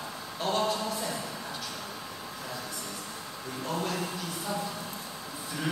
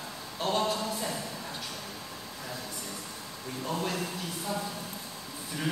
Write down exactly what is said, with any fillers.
Our concept, actually, that is, we always do something through